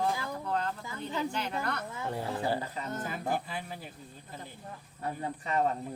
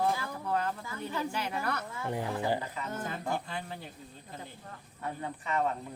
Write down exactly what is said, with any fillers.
เอาพอเอามาผลิตได้แล้วเนาะแม่นแล้วสามสี่พันมันอย่างอื่นทะเลเอาน้ำข้าววางมือ